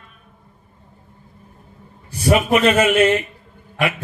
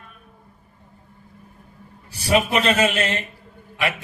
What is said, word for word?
ಸಂಪುಟದಲ್ಲಿ